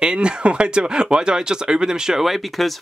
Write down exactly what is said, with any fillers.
in. why, do, why do I just open them straight away? Because